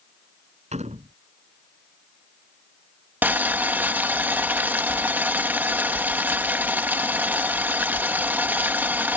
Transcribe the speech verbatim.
(no speech)